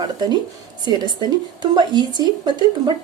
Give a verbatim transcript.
ಮಾಡ್ತೀನಿ ಸೇರಿಸ್ತೀನಿ. ತುಂಬ ಈಸಿ ಮತ್ತು ತುಂಬ